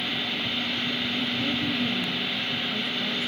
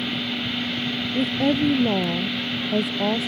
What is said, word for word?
If every law has also